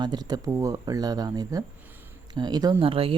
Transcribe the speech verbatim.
ആതിരത്തെ പൂവ് ഉള്ളതാണിത്. ഇതും നിറയെ